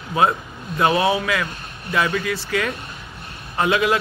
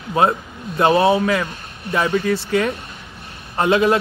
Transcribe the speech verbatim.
दवाओं में डायबिटीज़ के अलग अलग